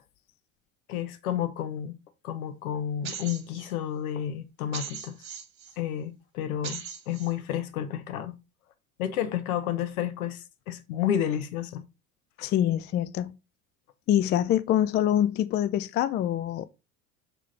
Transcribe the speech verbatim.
Que es como con como con un guiso de tomatitos, eh, pero es muy fresco el pescado. De hecho, el pescado cuando es fresco es es muy delicioso. Sí, es cierto. ¿Y se hace con solo un tipo de pescado o...?